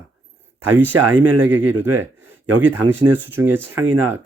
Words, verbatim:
다윗이 아히멜렉에게 이르되 여기 당신의 수중에 창이나